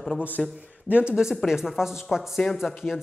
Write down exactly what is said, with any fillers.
para você dentro desse preço, na faixa dos quatrocentos a quinhentos